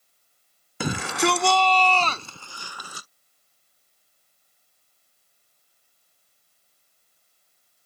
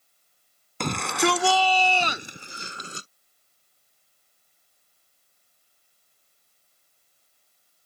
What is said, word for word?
Come on!